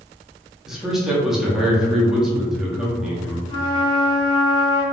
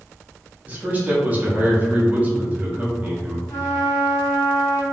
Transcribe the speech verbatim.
His first step was to hire three woodsmen to accompany him.